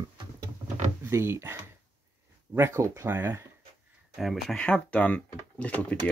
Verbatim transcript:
the record player, um, which I have done a little video